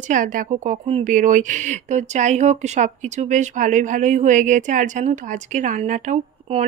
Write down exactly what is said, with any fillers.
আর দেখো কখন বেরোয়। তো যাই হোক সব কিছু বেশ ভালোই ভালোই হয়ে গেছে। আর জানো তো আজকে রান্নাটাও